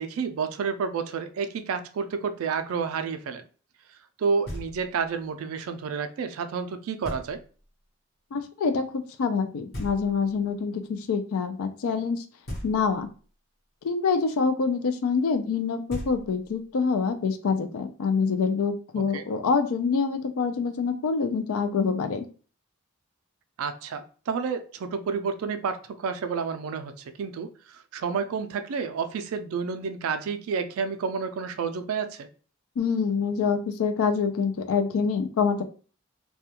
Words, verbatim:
দেখি বছরের পর বছর একই কাজ করতে করতে আগ্রহ হারিয়ে ফেলেন। তো নিজের কাজের মোটিভেশন ধরে রাখতে সাধারণত কি করা যায়? আসলে এটা খুব স্বাভাবিক। মাঝে, মাঝে নতুন কিছু শেখা বা চ্যালেঞ্জ নেওয়া কিংবা এই যে সহকর্মীদের সঙ্গে ভিন্ন প্রকল্পে যুক্ত হওয়া বেশ কাজে দেয়। আর নিজেদের লক্ষ্য ওকে। ও অর্জন নিয়মিত পর্যালোচনা করলেও কিন্তু আগ্রহ বাড়ে। আচ্ছা, তাহলে ছোট পরিবর্তনে পার্থক্য আসে বলে আমার মনে হচ্ছে, কিন্তু সময় কম থাকলে অফিসের দৈনন্দিন কাজেই কি একঘেয়েমি কমানোর কোনো সহজ উপায় আছে? হুম, এই যে অফিসের কাজেও কিন্তু একঘেয়েমি কমাতে